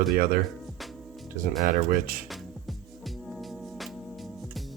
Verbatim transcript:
or the other. Doesn't matter which.